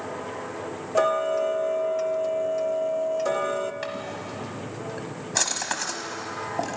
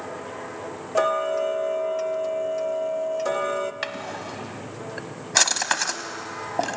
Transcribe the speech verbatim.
(no speech)